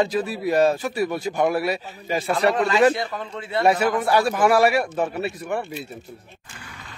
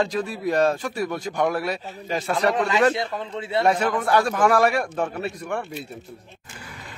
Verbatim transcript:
যদি সত্যি বলছি ভালো লাগলে সাবস্ক্রাইব করে দিবেন, লাইক শেয়ার কমেন্ট আর যদি ভালো না লাগে দরকার নেই কিছু করার, বেরিয়ে যান চলে।